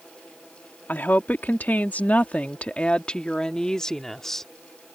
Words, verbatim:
I hope it contains nothing to add to your uneasiness.